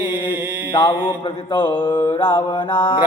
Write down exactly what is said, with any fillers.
दाऊ प्रथित रावणा